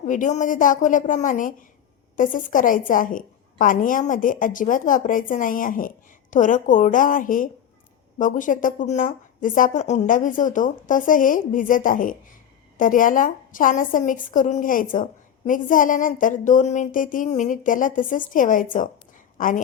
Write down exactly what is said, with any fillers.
व्हिडिओमध्ये दाखवल्याप्रमाणे तसंच करायचं आहे। पाणी यामध्ये अजिबात वापरायचं नाही आहे, थोडं कोरडं आहे। बघू शकता पूर्ण जसं आपण उंडा भिजवतो तसं हे भिजत आहे। तर याला छान असं मिक्स करून घ्यायचं। मिक्स झाल्यानंतर दोन मिनिट ते तीन मिनिट त्याला तसंच ठेवायचं आणि